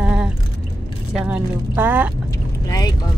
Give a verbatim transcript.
Jangan lupa like,